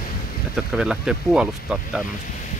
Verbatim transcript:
että jotka vielä lähtee puolustaa tämmöistä.